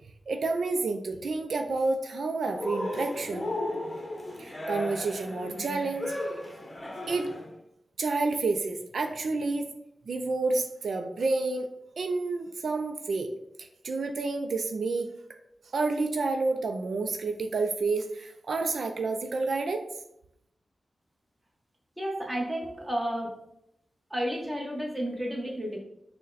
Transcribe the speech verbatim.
It's amazing to think about how every interaction, conversation, or challenge a child faces actually rewards the brain in some way. Do you think this make early childhood the most critical phase or psychological guidance? Yes, I think uh, early childhood is incredibly critical.